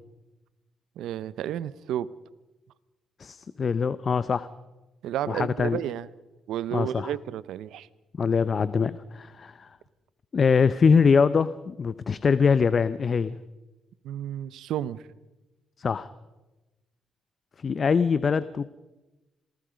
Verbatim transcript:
آه، تقريبا الثوب. س- اللي هو اه صح. اللعب وحاجة تانية. الأجنبية وال- اه صح. والغترة تقريبا. اللي هي على الدماغ. آه فيه رياضة بتشتري بيها اليابان، ايه هي؟ مم، السومو. صح. في أي بلد